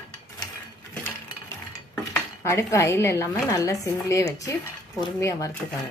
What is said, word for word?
அடுப்பு ஹையில் இல்லாமல் நல்லா சிம்லேயே வச்சு பொறுமையாக வறுத்துக்காங்க.